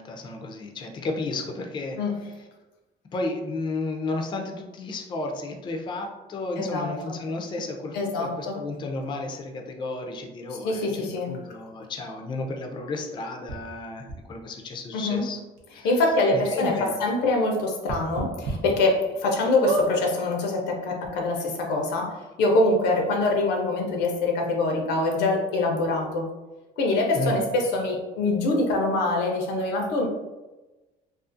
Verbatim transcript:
Sono così, cioè ti capisco perché Mh. poi, mhmm, nonostante tutti gli sforzi che tu hai fatto, insomma non Esatto, funziona lo stesso, a quel a questo esatto. punto è normale essere categorici e dire: "Oh, Sì, a sì, un sì, certo sì. punto ciao, ognuno per la propria strada e quello che è successo è successo." Mh-mh. Infatti alle persone fa sempre molto strano, perché facendo questo processo, ma non so se a te acca accade la stessa cosa, io comunque ar quando arrivo al momento di essere categorica ho già elaborato. Quindi le persone Mh-mh. spesso mi mi giudicano male dicendomi: "Ma tu"